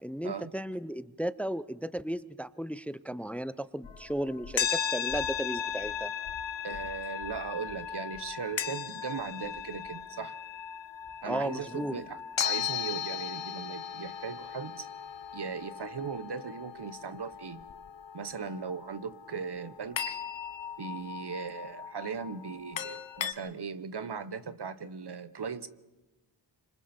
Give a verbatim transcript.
ان انت اه تعمل الداتا والداتا بيز بتاع كل شركه معينه، تاخد شغل من شركات وتعمل لها الداتا بيز بتاعتها. آه، لا هقول لك، يعني الشركات بتجمع الداتا كده كده صح. انا اه عايز اشوف، مظبوط. عايزهم ي- يعني لما يكون- يحتاجوا حد ي- يفهمهم الداتا دي ممكن يستعملوها في ايه. مثلا لو عندك آه، بنك بي آه، حاليا بي مثلا ايه مجمع الداتا بتاعت الكلاينتس